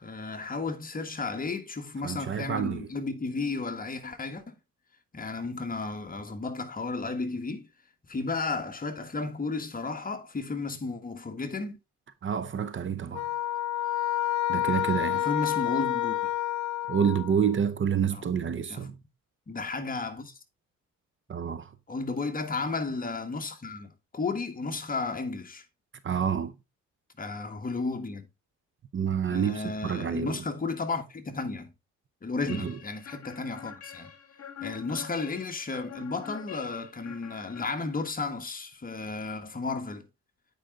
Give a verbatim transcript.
آه، حاول تسيرش عليه تشوف انا مش مثلا عارف تعمل اعمل اي ايه. بي تي في ولا اي حاجه. يعني ممكن أ- اظبط لك حوار الاي بي تي في. في بقى شويه افلام كوري الصراحه، في فيلم اسمه فورجيتن، اه اتفرجت عليه طبعا، ده كده كده يعني. وفيلم اسمه اولد بوي. اولد بوي ده كل الناس بتقول عليه ده الصراحه. ده حاجه، بص. اه. اولد بوي ده اتعمل آه، نسخه كوري ونسخه انجليش، اه. آه، هوليوود يعني. ما نفسي اتفرج آه، عليه والله. النسخة الكوري طبعا في حتة تانية، الأوريجينال يعني في حتة تانية خالص يعني. آه، النسخة الإنجليش، آه، البطل آه، كان اللي عامل دور سانوس في في مارفل،